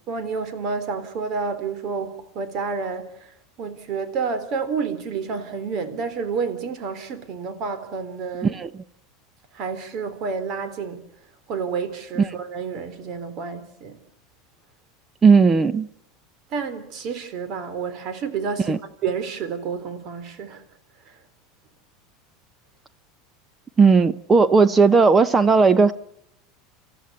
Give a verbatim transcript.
如果你有什么想说的，比如说我和家人，我觉得虽然物理距离上很远，但是如果你经常视频的话，可能嗯还是会拉近或者维持说人与人之间的关系。嗯但其实吧，我还是比较喜欢嗯原始的沟通方式。嗯，我我觉得我想到了一个